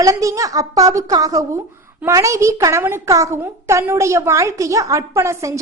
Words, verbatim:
குழந்தைங்க அப்பாவுக்காகவும் மனைவி கணவனுக்காகவும் தன்னுடைய வாழ்க்கைய அர்ப்பணம் செஞ்ச